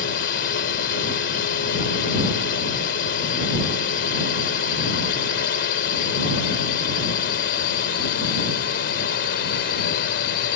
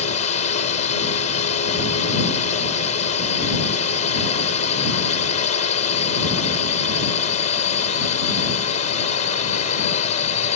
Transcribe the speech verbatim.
(no speech)